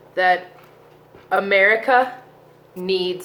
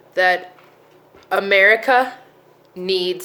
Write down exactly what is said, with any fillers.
that America needs